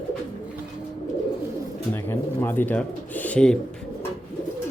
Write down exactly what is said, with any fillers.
দেখেন মাদিটার শেপ